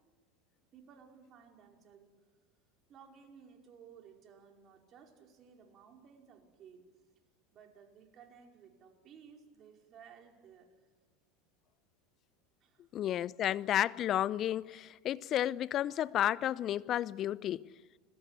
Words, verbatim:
People often find themselves longing to return not just to see the mountains again, but to reconnect with the peace they felt there. Yes, and that longing itself becomes a part of Nepal's beauty.